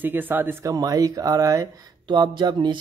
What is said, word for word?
इसी के साथ इसका माइक आ रहा है। तो आप जब नीचे